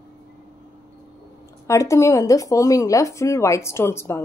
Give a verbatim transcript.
அடுத்துமே வந்து ஃபோமிங்கில் full white stones bangle.